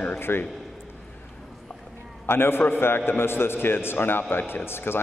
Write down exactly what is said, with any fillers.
retreat. I know for a fact that most of those kids are not bad kids, because I